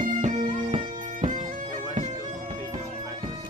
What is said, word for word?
Eu acho que eu não tenho mais essa.